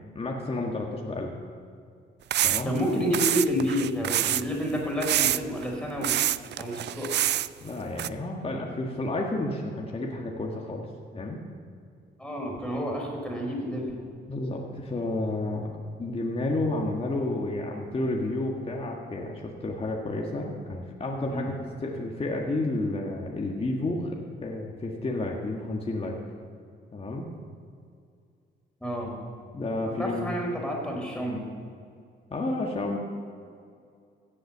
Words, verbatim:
ماكسيموم تلتاشر ألف. طب تمام. ممكن يجيب الليفل دي الليفل ده كلها سنتين ولا سنة وهيسقط؟ لا يعني هو في, في, في الايفون مش ما كانش هيجيب حاجه كويسه خالص يعني. اه كان هو اخره كان هيجيب ليفل. بالظبط. ف جبنا له عملنا له يعني عملت له ريفيو بتاع يعني شفت له حاجه كويسه. كان افضل حاجه في الس- في الفئه دي ال- الفيفو خ- آه، خمستاشر لايت دي خمسين لايت. تمام. اه ده في احسن حاجة ان انت بعته عن الشاومي. اه شاومي